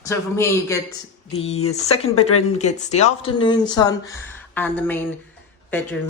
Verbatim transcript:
So from here you get the second bedroom gets the afternoon sun, and the main bedroom